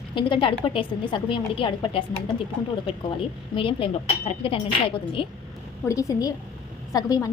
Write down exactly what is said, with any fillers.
ఎందుకంటే అడుగు పట్టేస్తుంది, సగ్గుబియ్యం ఉడికి అడుగు పట్టేస్తుంది, అందుకని తిప్పుకుంటూ ఉడకపెట్టుకోవాలి. మీడియం ఫ్లేమ్లో కరెక్ట్గా టెన్ మినిట్స్ అయిపోతుంది. ఉడికిసింది సగ్గుబియ్యం